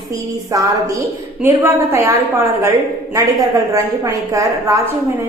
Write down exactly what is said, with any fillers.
C V சாரதி, நிர்வாக தயாரிப்பாளர்கள் நடிகர்கள் ரஞ்சி பணிக்கர், ராஜீவ் மேனன்,